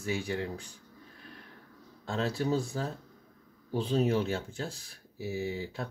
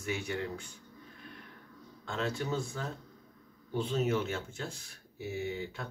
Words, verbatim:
izleyicilerimiz. Aracımızla uzun yol yapacağız. Ee,